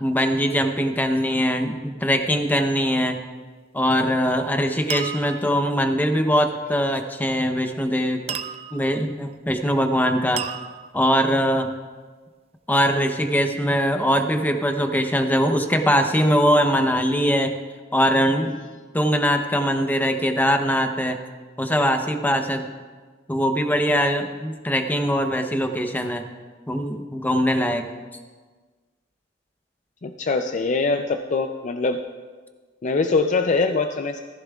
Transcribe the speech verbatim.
Bungee jumping करनी है, trekking करनी है। और अ, ऋषिकेश में तो मंदिर भी बहुत अ, अच्छे हैं विष्णु देव वे- विष्णु भगवान का। और अ, और ऋषिकेश में और भी फेमस लोकेशंस है, वो उसके पास ही में वो है, मनाली है। और तुंगनाथ का मंदिर है, केदारनाथ है, वो सब आस ही पास है। तो वो भी बढ़िया ट्रैकिंग और वैसी लोकेशन है घूम- घूमने लायक। अच्छा, सही है यार। तब तो मतलब मैं भी सोच रहा था यार बहुत समय से